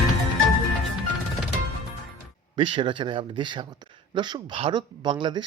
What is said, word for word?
বিশ্বের রচনায় আপনাদের স্বাগত। দর্শক, ভারত বাংলাদেশ